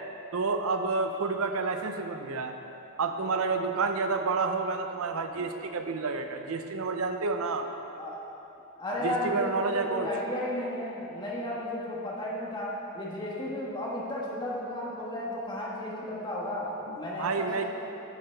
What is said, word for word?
तो अब फूड विभाग का लाइसेंस रुक गया। अब तुम्हारा जो दुकान ज़्यादा बड़ा होगा तो तुम्हारे पास जीएसटी का बिल लगेगा। जीएसटी नंबर जानते हो ना? जीएसटी का नॉलेज है कुछ? नहीं यार, मुझे तो पता ही नहीं था ये जीएसटी। अब इतना छोटा दुकान खोल रहे हैं तो कहाँ जीएसटी लगता होगा? भाई मैं